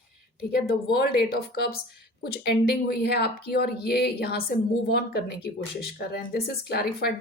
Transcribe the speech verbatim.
ठीक है? The world at of cups, कुछ एंडिंग हुई है आपकी और ये यहाँ से मूव ऑन करने की कोशिश कर रहे हैं। This is clarified